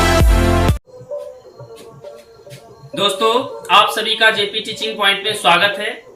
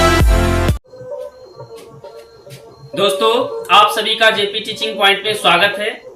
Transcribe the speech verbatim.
दोस्तों आप सभी का जेपी टीचिंग पॉइंट में स्वागत है।